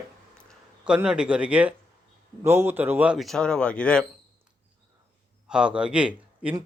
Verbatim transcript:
ಕನ್ನಡಿಗರಿಗೆ ನೋವು ತರುವ ವಿಚಾರವಾಗಿದೆ. ಹಾಗಾಗಿ ಇಂಥ